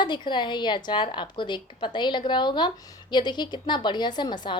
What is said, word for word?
दिख रहा है ये अचार, आपको देख के पता ही लग रहा होगा। ये देखिए कितना बढ़िया सा मसाला